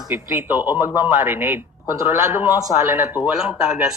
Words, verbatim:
piprito o magmamarinate. Kontrolado mo ang salin na to, walang tagas